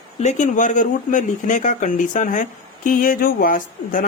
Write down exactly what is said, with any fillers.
लेकिन वर्ग रूट में लिखने का कंडीशन है कि ये जो वास्तव